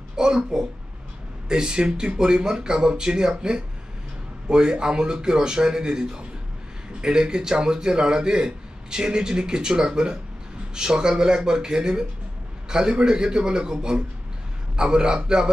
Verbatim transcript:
অল্প এই সিমটি পরিমাণ কাবাব চিনি আপনি ওই আমলকি রসায়নে দিয়ে দিতে হবে। এটাকে চামচ দিয়ে লাড়া দিয়ে চিনি চিনি কিচ্ছু লাগবে না, সকালবেলা একবার খেয়ে নেবেন, খালি পেটে খেতে পারলে খুব ভালো। আবার রাত্রে আবার